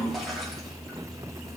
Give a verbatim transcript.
(no speech)